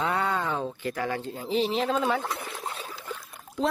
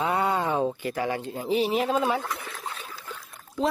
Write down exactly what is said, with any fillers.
Wow, kita lanjut yang ini ya teman-teman.